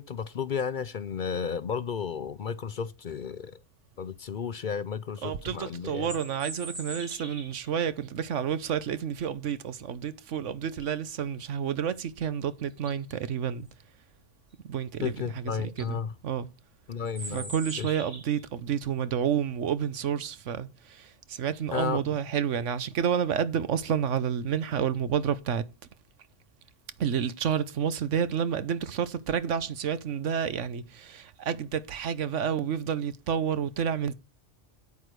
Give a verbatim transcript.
مطلوب يعني عشان آه، برضو مايكروسوفت آه، ما بتسيبوش يعني اه مايكروسوفت مع بتفضل ال تطوره. انا عايز اقولك ان انا لسه من شويه كنت داخل على الويب سايت لقيت ان في ابديت، اصلا ابديت فوق الابديت اللي أنا لسه مش عارف هو دلوقتي كام، دوت نت تسعة تقريبا، بوينت دوت حداشر نت حاجه زي تسعة. كده. اه اه تسعة تسعة فكل شويه قشطة. ابديت ابديت ومدعوم واوبن سورس. فسمعت ان اه اه الموضوع حلو يعني، عشان كده وانا بقدم اصلا على المنحه او المبادره بتاعت اللي اللي اتشهرت في مصر ديت، لما قدمت اخترت التراك ده عشان سمعت ان ده يعني اجدد حاجه بقى وبيفضل يتطور وطلع من